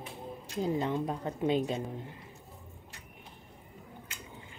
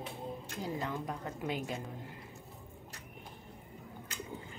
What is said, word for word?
Yan lang, bakit may ganun?